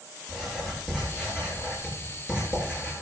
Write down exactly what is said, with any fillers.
(no speech)